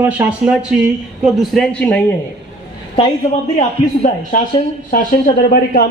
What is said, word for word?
शासनाची किंवा दुसऱ्यांची नाही आहे. काही जबाबदारी आपली सुद्धा आहे. शासन शासनाच्या दरबारी काम